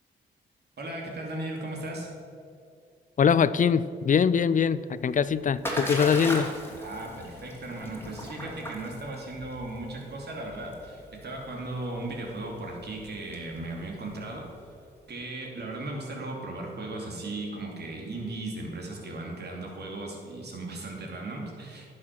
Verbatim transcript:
Hola, ¿qué tal Daniel? ¿Cómo estás? Hola Joaquín, bien, bien, bien, acá en casita. ¿Tú qué estás haciendo? Ah, perfecto, hermano. Pues fíjate que no estaba haciendo mucha cosa, la verdad. Estaba jugando un videojuego por aquí que me había encontrado. Que la verdad me gusta luego probar juegos así como que indies de empresas que van creando juegos y son bastante randoms.